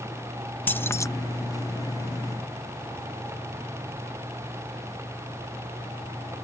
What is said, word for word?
(no speech)